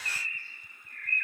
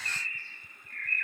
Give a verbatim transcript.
(no speech)